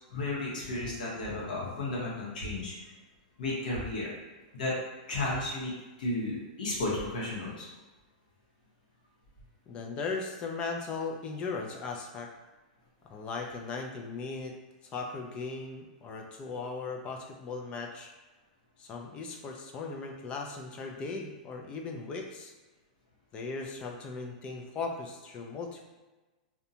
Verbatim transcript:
rarely experience that level of fundamental change mid-career. That challenge unique to esports professionals. Then there's the mental endurance aspect. Unlike a ninety minute soccer game or a two hour basketball match, some esports tournament last entire day or even weeks. Players have to maintain focus through multiple